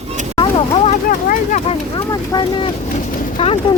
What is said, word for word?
હાલો હવા જે વહી ગયા છે આમ જ કોઈને શાંતિ